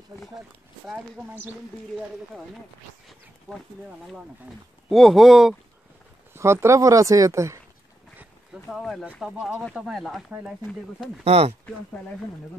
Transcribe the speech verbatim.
प्राविको मान्छेले पनि बिक्री गरेको छ भने पशुले भन्दा लड्न पाएन। ओहो खतरा पो रहेछ यो त। जस्तो अब अब तपाईँहरूलाई अस्थायी लाइसेन्स दिएको छ नि, त्यो अस्थायी लाइसेन्स भनेको